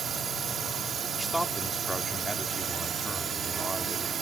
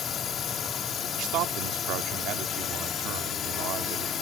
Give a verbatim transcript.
Stop in this crouching attitude while I turn, and I will